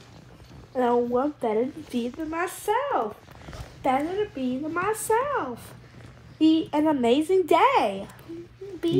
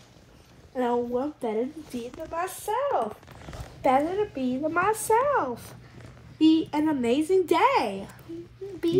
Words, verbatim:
And I want better to be than myself. Better to be than myself. Be an amazing day. Be